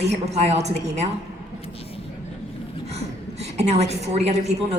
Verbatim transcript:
hit reply all to the email. And now like forty other people know